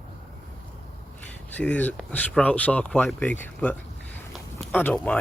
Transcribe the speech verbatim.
See, these sprouts are quite big, but I don't mind.